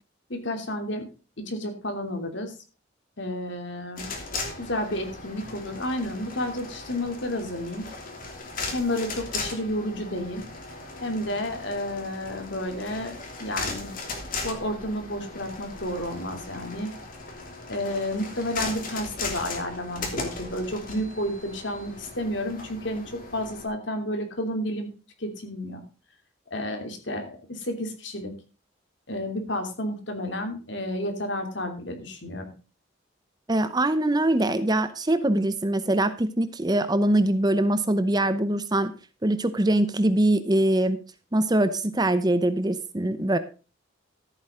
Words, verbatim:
Birkaç tane de içecek falan alırız. Ee, güzel bir etkinlik olur. Aynen bu tarz atıştırmalıklar hazırlayayım. Hem böyle çok aşırı yorucu değil. Hem de e, böyle yani ortamı boş bırakmak doğru olmaz yani. E, muhtemelen bir pasta da ayarlamam gerekiyor. Böyle çok büyük boyutta bir şey almak istemiyorum. Çünkü hani çok fazla zaten böyle kalın dilim tüketilmiyor. E, işte sekiz kişilik e, bir pasta muhtemelen e, yeter artar bile düşünüyorum. Eee, aynen öyle. Ya, şey yapabilirsin mesela piknik, eee, alanı gibi böyle masalı bir yer bulursan böyle çok renkli bir, eee, masa örtüsü tercih edebilirsin. Bö